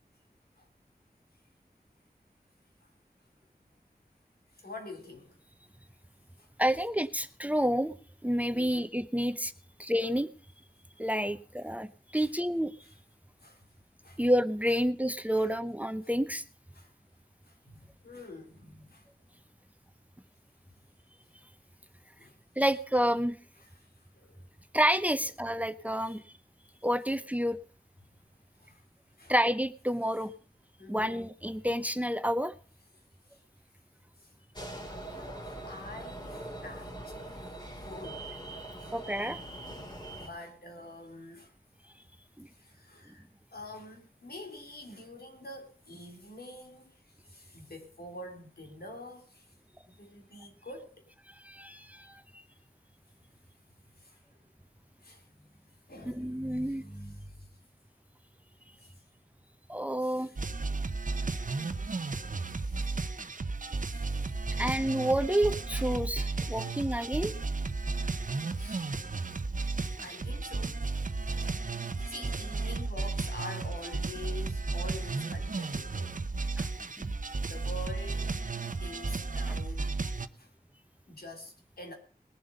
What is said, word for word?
What do you think? I think it's true. Maybe it needs training, like uh, teaching your brain to slow down on things. Hmm. Like, um, try this. Uh, like, um, what if you tried it tomorrow? One intentional hour? I actually would, Okay. but um, um, maybe during the evening before dinner will be good. Mm, oh, and what do you choose? Walking again? I think so. See, evening walks are always, always unforgettable. The world is down just enough.